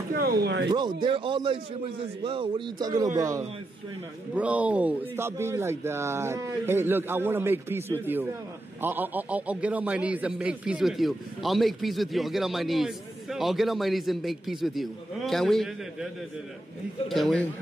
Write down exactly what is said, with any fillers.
Like, bro, they're online streamers as well. What are you talking about? Bro, stop being like that. Hey, look, I want to make peace with you. I'll, I'll, I'll, I'll get on my knees and make peace with you. I'll make peace with you. I'll get on my knees. I'll get on my knees and make peace with you. Can we? Can we?